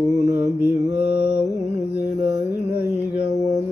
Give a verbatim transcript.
بما أنزل إليك